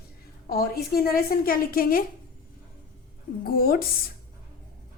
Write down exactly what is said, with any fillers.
और इसकी नरेशन क्या लिखेंगे, गुड्स